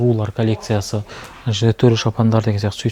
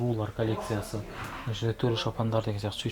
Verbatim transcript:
Улар коллекциясы, төре шапандар деген сияқты